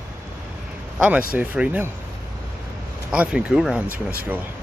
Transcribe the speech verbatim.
I'm going to say three nil. I think Urahan's going to score.